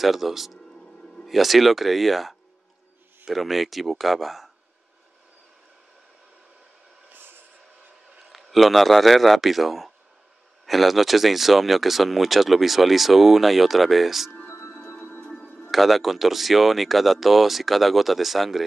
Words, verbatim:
cerdos, y así lo creía, pero me equivocaba. Lo narraré rápido. En las noches de insomnio, que son muchas, lo visualizo una y otra vez. Cada contorsión y cada tos y cada gota de sangre